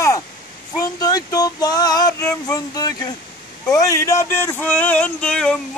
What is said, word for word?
Fındık toplarım fındık, öyle bir fındığım